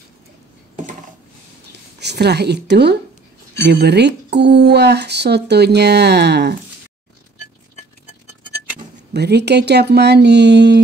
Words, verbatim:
Setelah itu diberi kuah sotonya. Beri kecap manis.